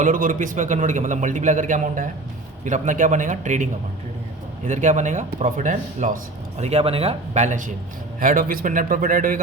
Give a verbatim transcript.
Dollar को rupees में convert किया, मतलब मल्टीप्लाई करके अमाउंट है, फिर अपना क्या बनेगा ट्रेडिंग अकाउंट, इधर क्या बनेगा प्रॉफिट एंड लॉस, और क्या बनेगा बैलेंस शीट। हेड ऑफिस में नेट प्रॉफिट ऐड होगा,